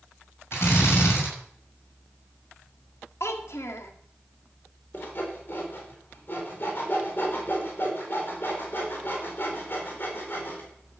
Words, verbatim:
Enter.